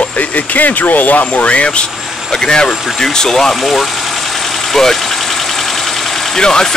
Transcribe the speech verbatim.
It, it can draw a lot more amps. I can have it produce a lot more, but you know, I